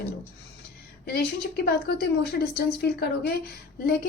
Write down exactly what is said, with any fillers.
relationship की बात करो तो इमोशनल डिस्टेंस फील करोगे, लेकिन